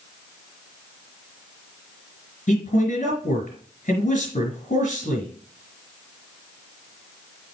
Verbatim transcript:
He pointed upward and whispered hoarsely.